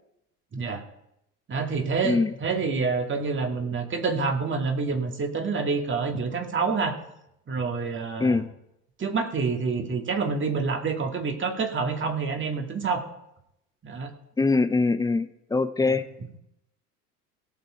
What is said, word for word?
Dạ. Đó, thì thế Ừm. thế thì, ờ, coi như là mình, à cái tinh thần của mình là bây giờ mình sẽ tính là đi cỡ giữa tháng sáu ha. Rồi, ờ, Ừm. trước mắt thì thì thì chắc là mình đi Bình Lập đi, còn cái việc có kết hợp hay không thì anh em mình tính sau. Đó. Ừm, ừm, ừm, ô kê.